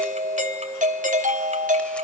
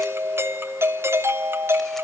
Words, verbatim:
(no speech)